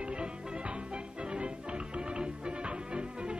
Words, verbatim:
(no speech)